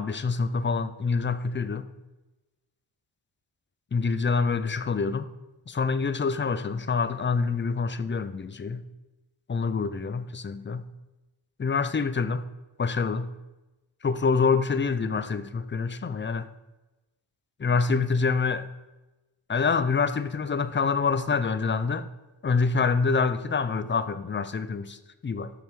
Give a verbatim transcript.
beşinci sınıfta falan İngilizcem kötüydü. İngilizceden böyle düşük alıyordum. Sonra İngilizce çalışmaya başladım. Şu an artık ana dilim gibi konuşabiliyorum İngilizceyi. Onunla gurur duyuyorum kesinlikle. Üniversiteyi bitirdim. Başarılı. Çok zor zor bir şey değildi üniversiteyi bitirmek benim için ama yani üniversiteyi bitireceğimi yani üniversiteyi bitirmek zaten planlarım arasındaydı önceden de. Önceki halimde derdi ki tamam evet aferin üniversiteyi bitirmişsin. İyi bak.